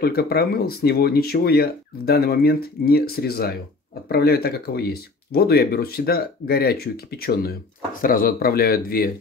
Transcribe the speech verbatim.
Только промыл, с него ничего я в данный момент не срезаю. Отправляю так, как его есть. Воду я беру всегда горячую, кипяченую. Сразу отправляю две